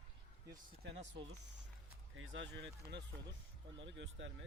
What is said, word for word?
bir site nasıl olur, peyzaj yönetimi nasıl olur onları göstermeye